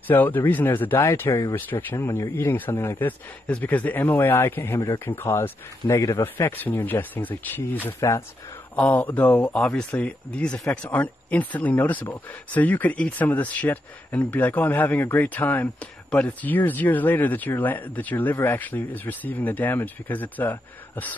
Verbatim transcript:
So the reason there's a dietary restriction when you're eating something like this is because the M O A I inhibitor can cause negative effects when you ingest things like cheese or fats, although obviously these effects aren't instantly noticeable. So you could eat some of this shit and be like, oh, I'm having a great time, but it's years, years later that your, that your liver actually is receiving the damage because it's a, a